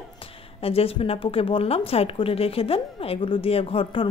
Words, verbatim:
jasmine আপুকে বললাম side করে রেখে দেন, এগুলো দিয়ে ঘর ঠর